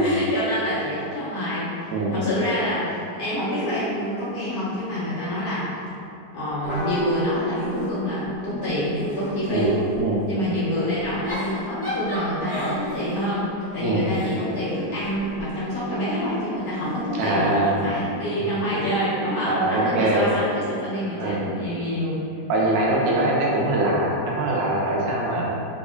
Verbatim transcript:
cho nên là chị thích trong bài. Thật Ừm. sự ra là em hổng biết là em có nghe hông, nhưng mà người ta nói là, ờ, nhiều người nói là đúng ngược là tốn tiền, tốn chi phí, Ừm, ừm. nhưng mà nhiều người lại nói là nhưng mà có cái cung mà người ta đỡ tốn tiền hơn, tại vì người ta Ừm. chỉ tốn tiền thức ăn và chăm sóc cho bé thôi, chứ người ta hổng có tốn tiền là À. phải đi ra ngoài chơi, đúng hông? À, Cho ô nên là kê. so sánh cái sự so đi người Ừ. chăng nhiều nhiều. Tại vì bạn nói chị nói em thấy cũng hơi lạ, em nói hơi lạ là tại sao mà